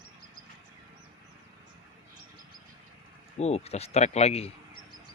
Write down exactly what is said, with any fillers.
Uh, kita strike lagi.